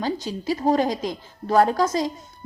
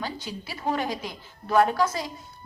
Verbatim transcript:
मन चिंतित हो रहे थे। द्वारका से